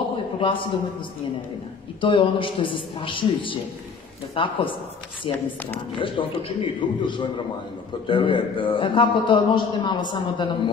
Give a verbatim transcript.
Sokol je proglasio da umetnost nije nevina. I to je ono što je zastrašujuće, da tako, s jedne strane. Jeste, on to čini i drugdje u svojim romanima. Kako to možete malo samo da nam...